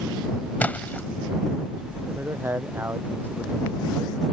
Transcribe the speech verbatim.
Let me go ahead out and put them in the cart.